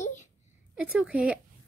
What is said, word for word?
It's okay.